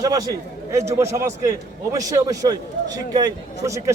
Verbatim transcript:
পাশাপাশি এই যুব সমাজকে অবশ্যই অবশ্যই শিক্ষায় সুশিক্ষা